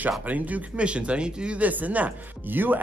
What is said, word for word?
shop. I need to do commissions. I need to do this and that. You